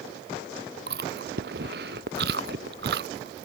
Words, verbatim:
(no speech)